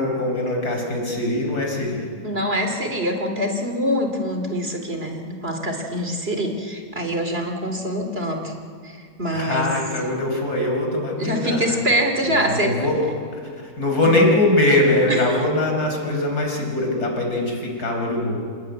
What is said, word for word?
Comendo a casquinha de siri não é siri. Não é siri. Acontece muito, muito isso aqui, né? Com as casquinhas de siri. Aí eu já não consumo tanto. Ah, então Mas quando eu for aí eu vou tomar já fica cuidado. esperto já. Não Você vou, não vou nem comer, né? Já vou na- nas coisas mais seguras que dá para identificar o olho nu.